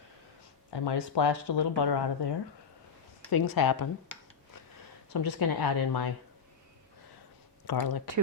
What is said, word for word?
I might have splashed a little butter out of there. Things happen. So I'm just going to add in my garlic.